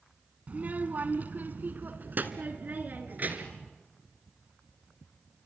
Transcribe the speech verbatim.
No one, because he got, don't lay eggs.